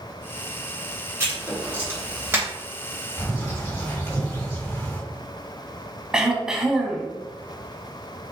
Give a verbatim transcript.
(no speech)